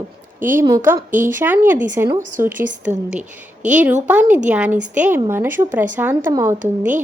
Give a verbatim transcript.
ఈ ముఖం ఈశాన్య దిశను సూచిస్తుంది. ఈ రూపాన్ని ధ్యానిస్తే మనసు ప్రశాంతమవుతుంది.